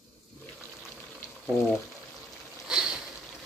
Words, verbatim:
О.